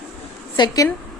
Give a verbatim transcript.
Second